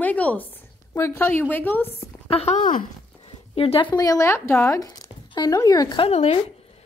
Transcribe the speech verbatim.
Wiggles. We'll call you Wiggles? Aha. You're definitely a lap dog. I know you're a cuddler.